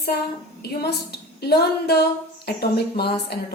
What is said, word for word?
you must learn the atomic mass and